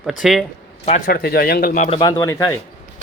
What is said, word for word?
પછી પાછળથી જો એંગલમાં આપણે બાંધવાની થાય